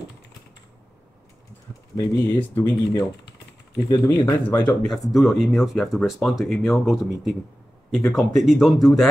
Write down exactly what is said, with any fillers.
maybe is doing email. If you're doing a nine to five job, you have to do your emails, you have to respond to email, go to meeting. If you completely don't do that,